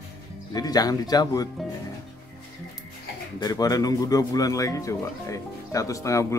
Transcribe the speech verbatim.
Jadi jangan dicabut ya. Daripada nunggu dua bulan lagi, coba eh satu setengah bulan